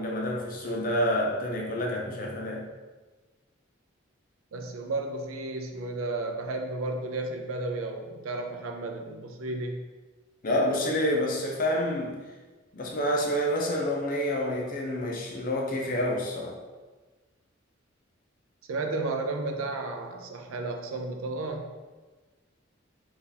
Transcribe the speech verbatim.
جمدان في السوق ده، الدنيا كلها كانت شايفة ده. بس برضه في اسمه إيه ده، بحب برضه ليا في البدوي، لو تعرف محمد البوصيلي. لا بص لي بس فاهم، بسمع اسمع مثلا أغنية أغنيتين، مش اللي هو كيفي أوي الصراحة. سمعت المهرجان بتاع صح الأقسام بطلقة؟